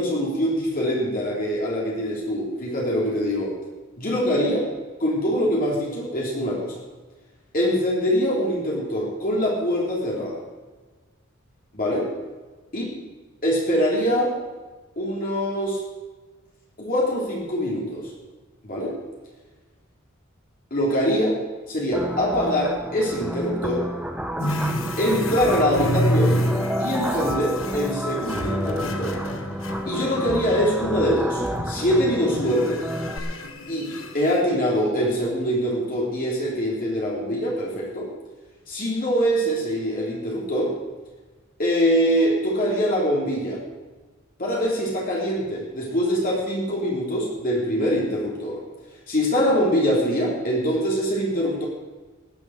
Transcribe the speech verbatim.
solución diferente a la que, a la que tienes tú. Fíjate lo que te digo. Yo lo que haría, con todo lo que me has dicho, es una cosa. Encendería un interruptor con la puerta cerrada, ¿vale? Y esperaría unos cuatro o cinco minutos, ¿vale? Lo que haría sería apagar ese interruptor, entrar a la habitación y encender el segundo interruptor. Y yo lo que haría es una de dos. Si he tenido suerte y he atinado el segundo interruptor y es el que enciende la bombilla, perfecto. Si no es ese el interruptor, eh, tocaría la bombilla para ver si está caliente después de estar cinco minutos del primer interruptor. Si está la bombilla fría, entonces es el interruptor